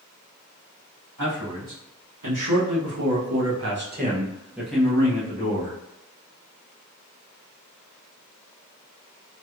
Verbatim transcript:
Afterwards, and shortly before a quarter past ten, there came a ring at the door.